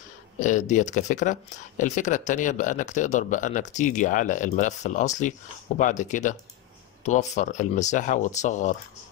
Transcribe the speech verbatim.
ديت كفكرة. الفكرة التانية بأنك تقدر بأنك تيجي على الملف الأصلي وبعد كده توفر المساحة وتصغر